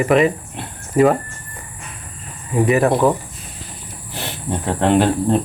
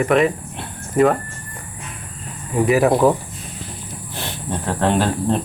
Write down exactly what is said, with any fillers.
pa rin, di ba? Yung birang ko. Natatanggal.